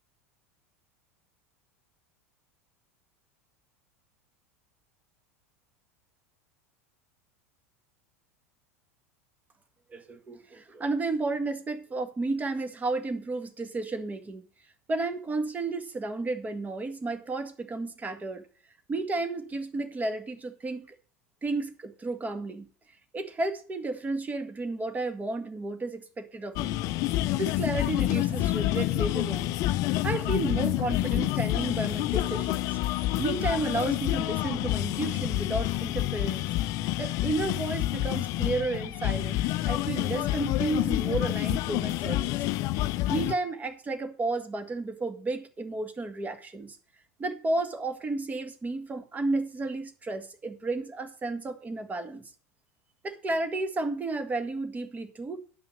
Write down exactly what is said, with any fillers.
Another important aspect of me time is how it improves decision making. When I'm constantly surrounded by noise, my thoughts become scattered. Me time gives me the clarity to think things through calmly. It helps me differentiate between what I want and what is expected of me. This clarity reduces regret later on. I feel more confident standing by my decisions. Me time allows me to listen to my intuition without interference. The inner voice becomes clearer in silence. I feel less confused and more aligned with my choices. Me time acts like a pause button before big emotional reactions. That pause often saves me from unnecessary stress. It brings a sense of inner balance. That clarity is something I value deeply too.